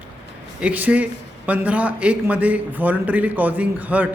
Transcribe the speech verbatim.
एकशे पंधरा एकमध्ये व्हॉलंटरीली कॉझिंग हर्ट